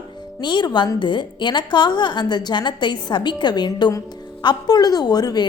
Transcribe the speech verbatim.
நீர் வந்து எனக்காக அந்த ஜனத்தை சபிக்க வேண்டும். அப்பொழுது ஒருவேளை